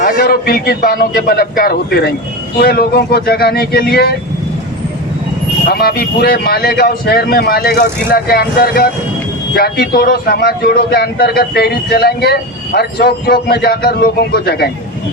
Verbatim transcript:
हजारों बिल्किस बानों के बलात्कार होते रहेंगे। पूरे लोगों को जगाने के लिए हम अभी पूरे मालेगांव शहर में, मालेगांव जिला के अंतर्गत जाति तोड़ो समाज जोड़ो के अंतर्गत तहरीक चलाएंगे। हर चौक चौक में जाकर लोगों को जगाएंगे।